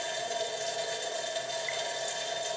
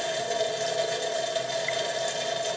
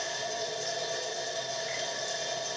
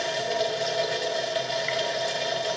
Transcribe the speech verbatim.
(no speech)